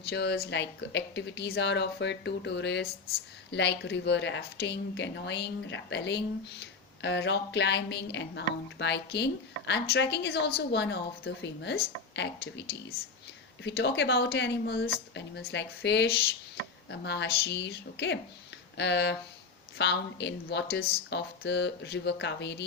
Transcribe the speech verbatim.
adventures like activities are offered to tourists like river rafting, canoeing, rappelling, uh, rock climbing and mountain biking, and trekking is also one of the famous activities. If we talk about animals, animals like fish, uh, mahashir, okay, uh, found in waters of the river Kaveri